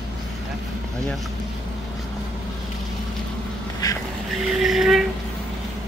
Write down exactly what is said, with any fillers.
Banyak.